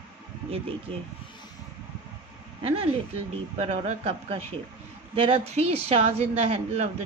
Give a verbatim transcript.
ये देखिए है ना, लिटिल डीपर और अ कप का shape. There are three stars in the handle of the